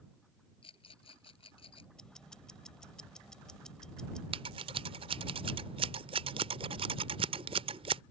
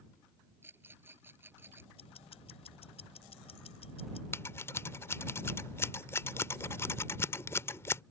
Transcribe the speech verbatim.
(no speech)